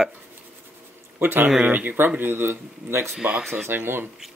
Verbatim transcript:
What time yeah. are you? You could probably do the next box on the same one.